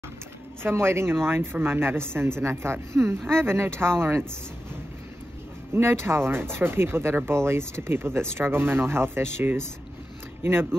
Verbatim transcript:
So I'm waiting in line for my medicines, and I thought, hmm, I have a no tolerance, no tolerance for people that are bullies to people that struggle mental health issues. You know,